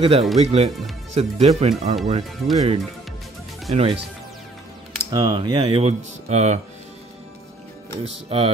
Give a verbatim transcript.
Look at that Wiglet. It's a different artwork. Weird. Anyways, uh, yeah, it would uh, it's, uh.